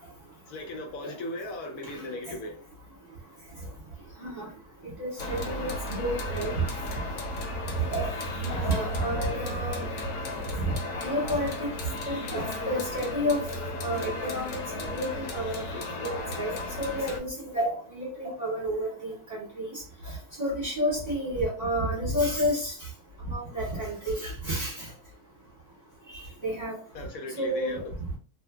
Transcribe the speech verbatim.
It's like in a positive way or maybe in the negative way. Uh, it is maybe it's both way. Uh, or uh, geopolitics is the study of uh, economics, including power of influence, right? So we are using that military power over the countries. So this shows the uh, resources among that country they have. Absolutely, they So